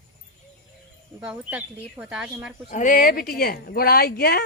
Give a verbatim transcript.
बहुत तकलीफ होता आज हमारे कुछ। अरे बिटिया गोड़ा गया।